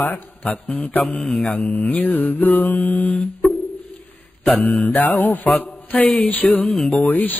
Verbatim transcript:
phát thật trong ngần như gương. Tình đạo Phật thấy sương bụi